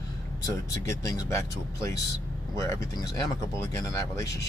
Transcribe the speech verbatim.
to, to get things back to a place where everything is amicable again in that relationship.